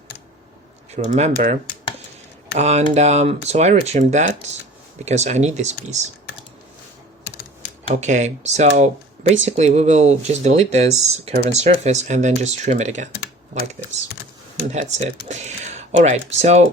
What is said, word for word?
if you remember. And um, so I retrieved that because I need this piece. Okay, so basically we will just delete this curve and surface and then just trim it again like this. And that's it. All right, so